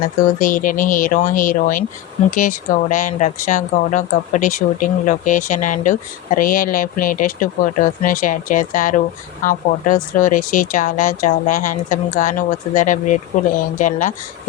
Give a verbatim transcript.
Serial hero heroine Mukesh Gowda and రక్షా గౌడ ఒకప్పటి shooting location and real life latest ఫొటోస్ను share చేశారు. ఆ ఫొటోస్లో రిషి చాలా చాలా హ్యాండ్సమ్గాను, వసుధర బ్యూటిఫుల్ ఏంజల్లా